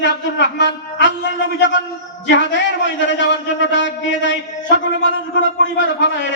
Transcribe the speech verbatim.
আব্দুর রহমান আল্লাহর নবী যখন জিহাদের ময়দানে যাওয়ার জন্য ডাক দিয়ে দেয়, সকল মানুষগুলো পরিবার ফালায়